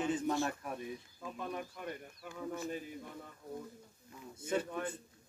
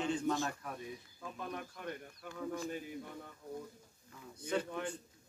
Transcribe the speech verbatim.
Manakaris, Apanakarida, Kahana Neri, Vana Hod, Yevai,